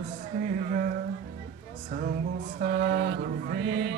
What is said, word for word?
Seja Sambuçado, vem.